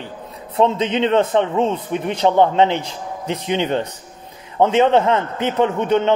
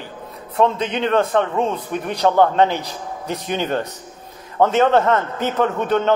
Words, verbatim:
from the universal rules with which Allah managed this universe. On the other hand, people who do not